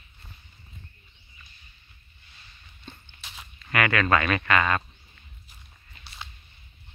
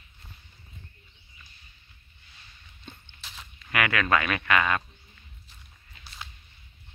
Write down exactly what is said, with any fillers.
แม่เดินไหวไหมครับ